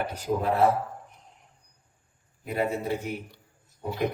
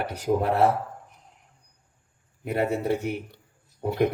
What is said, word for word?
शोभा रहा। मीराजेंद्र जी ओके।